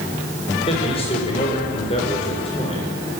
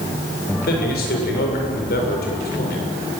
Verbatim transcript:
Then you stooping over and down to the twenty.